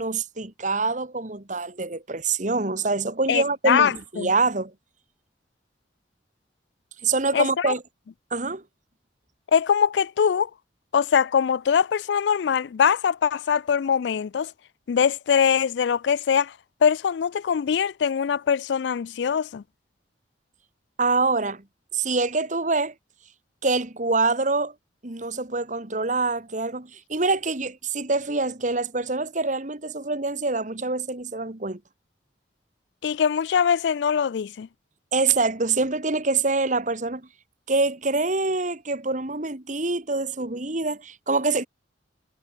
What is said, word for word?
diagnosticado como tal de depresión. O sea, eso conlleva Exacto. demasiado. Eso no es como Exacto. que... Ajá. Es como que tú, o sea, como toda persona normal, vas a pasar por momentos de estrés, de lo que sea, pero eso no te convierte en una persona ansiosa. Ahora, si es que tú ves que el cuadro no se puede controlar, que algo... Y mira que yo, si te fías que las personas que realmente sufren de ansiedad muchas veces ni se dan cuenta. Y que muchas veces no lo dice. Exacto, siempre tiene que ser la persona que cree que por un momentito de su vida, como que se